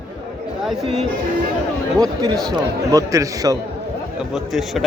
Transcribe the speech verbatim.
বত্রিশশো বত্রিশশো বত্রিশশো